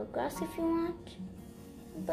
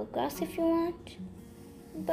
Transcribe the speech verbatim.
grass if you want.